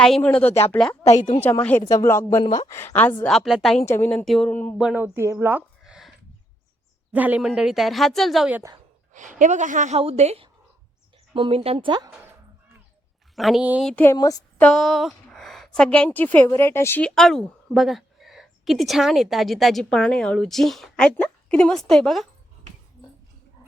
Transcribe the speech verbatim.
ताई म्हणत होते आपल्या, ताई तुमच्या माहेरचा व्लॉग बनवा. आज आपल्या ताईंच्या विनंतीवरून बनवतीये व्लॉग. झाले मंडळी तयार. हा चल जाऊयात. हे बघा हा हाऊद आहे मम्मी त्यांचा, आणि इथे मस्त सगळ्यांची फेवरेट अशी अळू. बघा किती छान आहे, ताजी ताजी पानं आहे अळूची आहेत ना, किती मस्त आहे बघा.